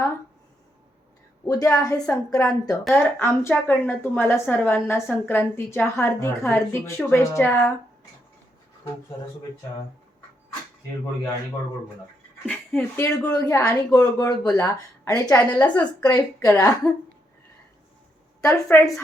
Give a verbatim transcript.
उद्या आहे संक्रांत, तर आमच्याकडनं तुम्हाला सर्वांना संक्रांतीच्या हार्दिक हार्दिक शुभेच्छा. खूप साऱ्या शुभेच्छा. तिळगुळ घ्या आणि गोड गोड बोला. तिळगुळ घ्या आणि गोड गोड बोला आणि चॅनलला सबस्क्राईब करा. तर फ्रेंड्स,